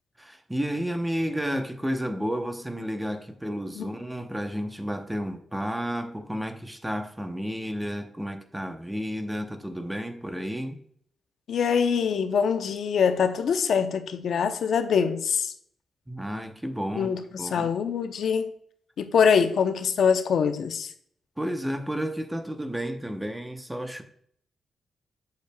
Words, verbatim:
E aí, amiga, que coisa boa você me ligar aqui pelo Zoom para a gente bater um papo. Como é que está a família? Como é que está a vida? Tá tudo bem por aí? E aí, bom dia. Tá tudo certo aqui, graças a Deus. Ai, que bom, que Mundo com bom. saúde. E por aí, como que estão as coisas? Pois é, por aqui tá tudo bem também, só